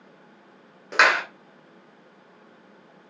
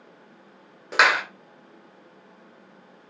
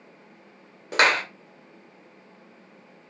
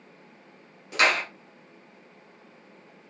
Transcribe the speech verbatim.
(no speech)